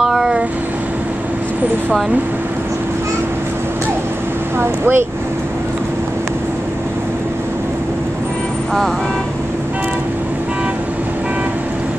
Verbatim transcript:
Are it's pretty fun. Uh, wait. Uh.